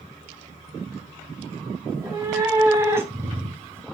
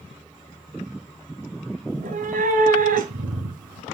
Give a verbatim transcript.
(no speech)